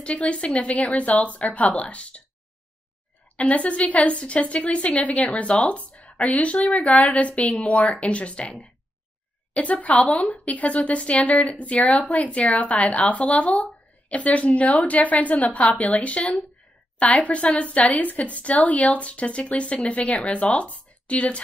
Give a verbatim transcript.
statistically significant results are published. And this is because statistically significant results are usually regarded as being more interesting. It's a problem because with the standard zero point zero five alpha level, if there's no difference in the population, five percent of studies could still yield statistically significant results due to